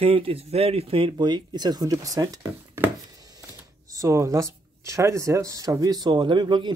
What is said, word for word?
paint is very faint, but it says one hundred percent. So let's try this out, shall we? So let me plug in